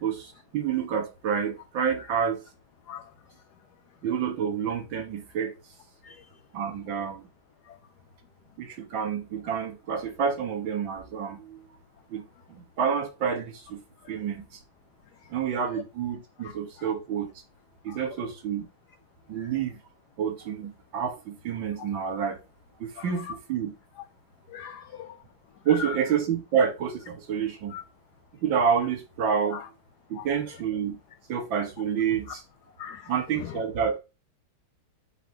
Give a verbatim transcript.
Because if you look at pride, pride has a whole lot of long term effects, and um, which we can we can classify some of them as um, with balanced pride leads to fulfillment. When we have a good sense of self worth, it helps us to live or to have fulfillment in our life. We feel fulfilled. Also, excessive pride causes isolation. People that are always proud, they tend to self isolate and things like that.